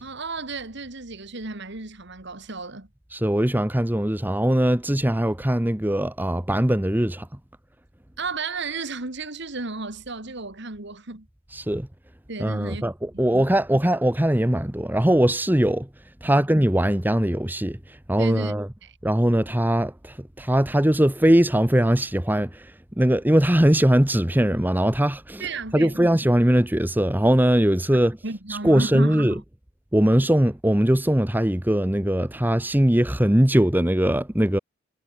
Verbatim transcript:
哦哦，对对，这几个确实还蛮日常，蛮搞笑的。是，我就喜欢看这种日常。然后呢，之前还有看那个啊、呃版本的日常，啊，版本日常这个确实很好笑，这个我看过。是，对，他很嗯，有，反我我我看我看我看的也蛮多。然后我室友他跟你玩一样的游戏，然后对对呢，然后呢，他他他他就是非常非常喜欢那个，因为他很喜欢纸片人嘛，然后他对呀，他就非对呀，常喜欢里面的角色。然后呢，有一次你知道过吗？生日，我们送我们就送了他一个那个他心仪很久的那个那个。